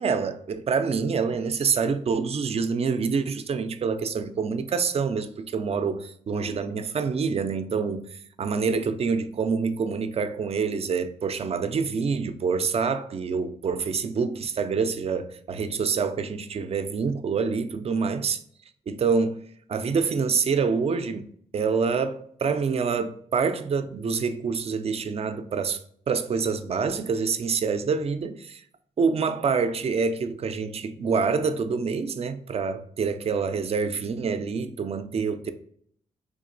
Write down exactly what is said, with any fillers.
Ela, para mim, ela é necessário todos os dias da minha vida, justamente pela questão de comunicação, mesmo porque eu moro longe da minha família, né? Então, a maneira que eu tenho de como me comunicar com eles é por chamada de vídeo, por WhatsApp, ou por Facebook, Instagram, seja a rede social que a gente tiver vínculo ali e tudo mais. Então, a vida financeira hoje, ela, para mim, ela parte da- dos recursos é destinado para as para as coisas básicas, essenciais da vida, uma parte é aquilo que a gente guarda todo mês, né? Para ter aquela reservinha ali, tu manter o teu